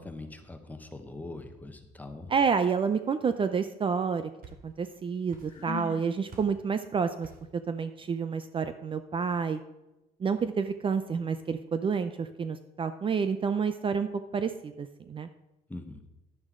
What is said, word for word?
Obviamente que a consolou e coisa e tal. É, aí ela me contou toda a história, que tinha acontecido, tal, e a gente ficou muito mais próximas, porque eu também tive uma história com meu pai, não que ele teve câncer, mas que ele ficou doente, eu fiquei no hospital com ele, então uma história um pouco parecida, assim, né. Uhum.